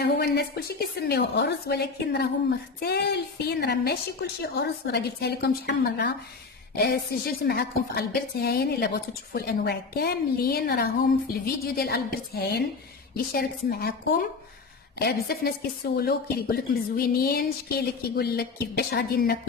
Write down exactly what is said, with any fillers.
هو الناس كلشي كيسميوه ارز، ولكن راهم مختلفين، راه ماشي كلشي ارز. راه قلتها لكم شحال مره، أه سجلت معكم في البرت هاين. الا بغيتو تشوفوا الانواع كاملين راهم في الفيديو ديال البرت هاين اللي شاركت معكم. أه بزاف ناس كيسولوا كيقول لك مزوينين، شكاين اللي كيقول لك كيفاش غادي ناكل